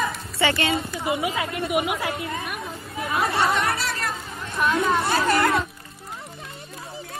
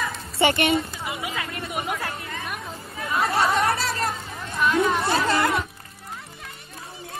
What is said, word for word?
second दोनों second दोनों second ना